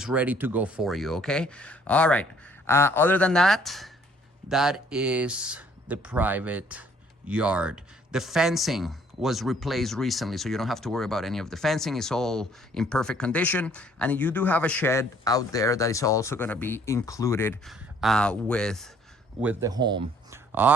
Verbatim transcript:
ready to go for you, okay? All right. Uh, other than that, that is the private yard. The fencing was replaced recently, so you don't have to worry about any of the fencing. It's all in perfect condition. And you do have a shed out there that is also gonna be included uh, with, with the home. All